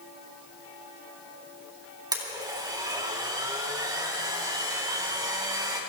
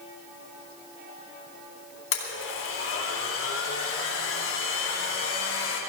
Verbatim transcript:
(no speech)